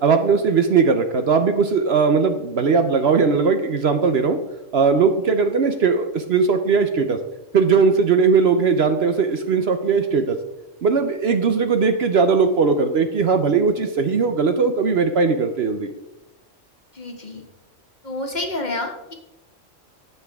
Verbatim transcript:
अब आपने उसे विश नहीं कर रखा, तो आप भी कुछ अ, मतलब भले ही आप लगाओ या ना लगाओ, एक एग्जांपल दे रहा हूँ। अ, लोग क्या करते हैं ना, स्टे स्क्रीनशॉट लिया स्टेटस, फिर जो उनसे जुड़े हुए लोग हैं, जानते हैं उसे, स्क्रीनशॉट लिया स्टेटस, मतलब एक दूसरे को देख के ज़्यादा लोग फॉलो करते हैं कि हाँ, भले ही वो चीज़ सही हो, गलत हो, कभी वेरीफाई नहीं करते जल्दी। जी, जी। तो सही कह रहे हैं आप कि